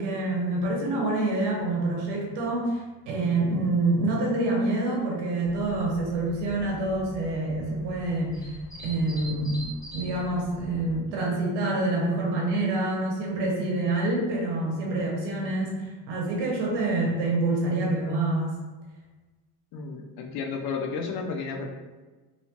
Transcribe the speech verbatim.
que me parece una buena idea como proyecto. Eh, mm, no tendría miedo porque todo se soluciona, todo se, se puede, em, digamos, em, transitar de la mejor manera. No siempre es ideal, pero siempre hay opciones. Así que yo te, te impulsaría a que lo hagas. Mm, entiendo, pero te quiero hacer una pequeña